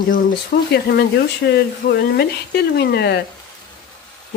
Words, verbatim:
نديرو المسفوف يا اخي، ما نديروش الملح حتى لوين